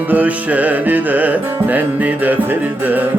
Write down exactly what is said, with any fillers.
Döşeli de, nenni de Feride.